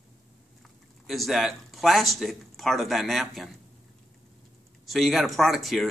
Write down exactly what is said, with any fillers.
is that plastic part of that napkin. So you got a product here